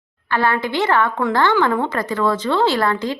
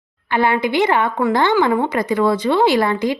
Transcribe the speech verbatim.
అలాంటివి రాకుండా మనము ప్రతిరోజు ఇలాంటి